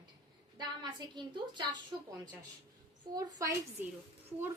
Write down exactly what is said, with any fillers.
দাম আছে কিন্তু চারশো পঞ্চাশ, ফোর ফাইভ জিরো, ফোর